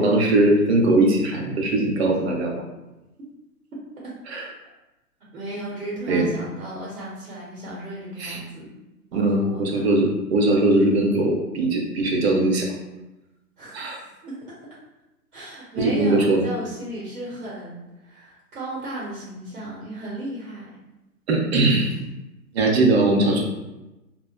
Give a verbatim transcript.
当时跟狗一起孩子的事情告诉他干嘛？没有，只是突然没有。想到了，我想起来你小时候也是这样子保护嗯，我小时我的。候就我小时候就是跟狗比这比谁叫的更响。你怎么没有，你这么说？在我心里是很高大的形象，你很厉害。你还记得我们小时候